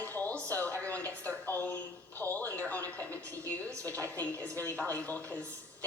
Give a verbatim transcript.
polls, so everyone gets their own poll and their own equipment to use, which I think is really valuable because